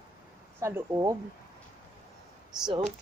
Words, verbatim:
sa loob. So,